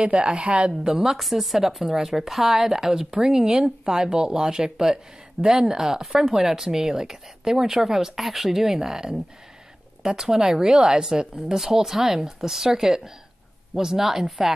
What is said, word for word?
that I had the muxes set up from the Raspberry Pi, that I was bringing in five volt logic, but then uh, a friend pointed out to me, like, they weren't sure if I was actually doing that. And that's when I realized that this whole time, the circuit was not in fact